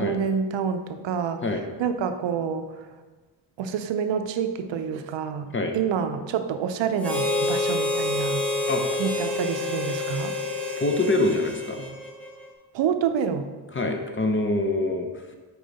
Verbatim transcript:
はい。ゴールデンタウンとか、はい。なんかこう、おすすめの地域というか、はい。今ちょっとおしゃれな場所みたいなあ、のってあったりするんですか？ポートベロじゃないですか。ポートベロ。はい。あのー